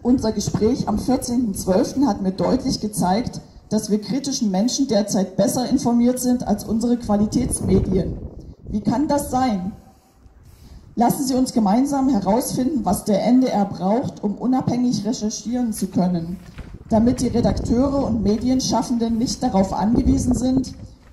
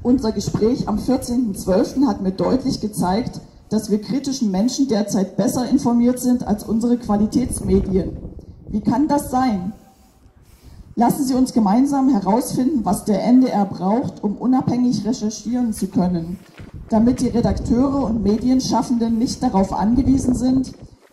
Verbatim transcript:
Unser Gespräch am vierzehnten zwölften hat mir deutlich gezeigt, dass wir kritischen Menschen derzeit besser informiert sind als unsere Qualitätsmedien. Wie kann das sein? Lassen Sie uns gemeinsam herausfinden, was der N D R braucht, um unabhängig recherchieren zu können, damit die Redakteure und Medienschaffenden nicht darauf angewiesen sind,